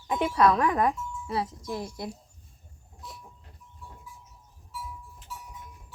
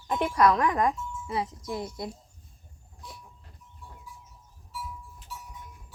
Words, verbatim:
เอาที่ขาวมากเลยน่าจะจีกิน